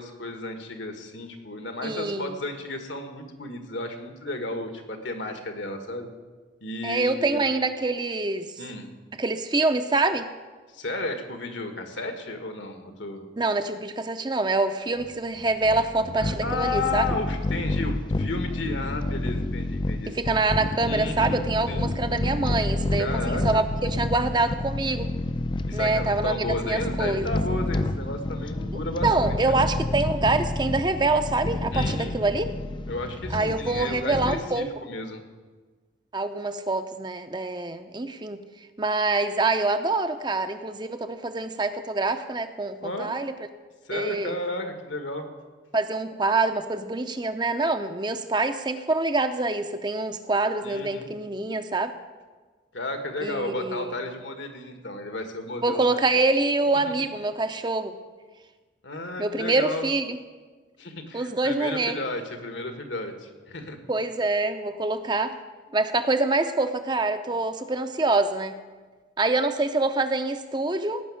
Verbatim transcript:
As coisas antigas, assim, tipo, ainda mais as fotos Sim. antigas são muito bonitas, eu acho muito legal, tipo, a temática dela, sabe. É, eu tenho E ainda aqueles hum, aqueles filmes, sabe? sério? É tipo videocassete ou não? Eu tô Não, não é tipo videocassete, não. É o filme que você revela a foto a partir daquilo ali, sabe? ah, o entendi, o filme de ah, beleza, entendi, entendi Que sim. fica na, na câmera, sabe? Eu Uhum, tenho algumas sim. que eram da minha mãe. Isso daí eu consegui salvar Caraca. porque eu tinha guardado comigo, E sai né? Tava no tão meio das boas minhas ainda? Deve estar coisas. boas ainda, esse negócio também dura Então, bastante, eu né. acho que tem lugares que ainda revela, sabe? A partir Uhum. daquilo ali. Eu acho que Aí sim, eu tem vou é lugar revelar um específico pouco mesmo. algumas fotos, né? É, enfim. Mas, ah, eu adoro, cara. Inclusive, eu tô pra fazer um ensaio fotográfico, né? Com, com o Ó, Tyler, pra sério? gente Caraca, que legal. fazer um quadro, umas coisas bonitinhas, né? Não, meus pais sempre foram ligados a isso. Tem uns quadros meus bem Uhum. pequenininhos, sabe? Caraca, legal. Vou botar o E Tyler de modelinho, então. Ele vai ser o vou modelo colocar daqui. ele e o amigo, meu cachorro, Ah, meu que primeiro legal. filho, os dois Primeiro nenê. filhote, primeiro filhote. Pois é, vou colocar. Vai ficar coisa mais fofa, cara. Eu tô super ansiosa, né? Aí eu não sei se eu vou fazer em estúdio